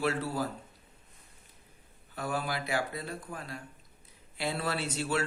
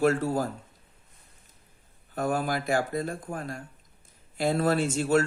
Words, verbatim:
Equal to one. હવા માટે આપણે લખવાના એન વન ઇઝ ઇક્વલ